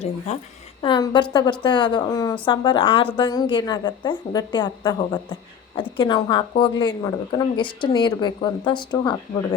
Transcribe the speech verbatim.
ಅದರಿಂದ ಬರ್ತಾ ಬರ್ತಾ ಅದು ಸಾಂಬಾರು ಆರ್ದಂಗೆ ಏನಾಗುತ್ತೆ ಗಟ್ಟಿ ಆಗ್ತಾ ಹೋಗುತ್ತೆ. ಅದಕ್ಕೆ ನಾವು ಹಾಕುವಾಗಲೇ ಏನು ಮಾಡಬೇಕು, ನಮ್ಗೆ ಎಷ್ಟು ನೀರು ಬೇಕು ಅಂತ ಅಷ್ಟು ಹಾಕ್ಬಿಡ್ಬೇಕು.